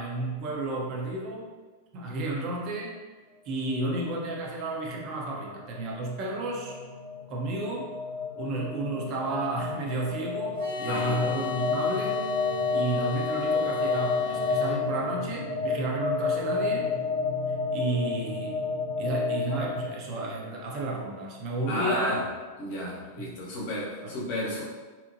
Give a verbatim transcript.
en un pueblo perdido, aquí en el norte, y lo único que tenía que hacer era vigilar una fábrica. Tenía dos perros conmigo, uno, uno estaba medio ciego y otro notable, y realmente lo único que hacía era estar por la noche, vigilar que no entrase nadie, y, y, y nada, pues eso, hacer las rondas. Me aburría. Ah, ya, listo, súper, súper,